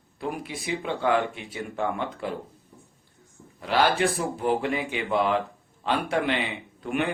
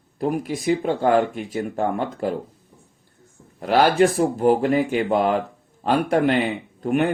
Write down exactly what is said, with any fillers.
तुम किसी प्रकार की चिंता मत करो। राज्य सुख भोगने के बाद अंत में तुम्हें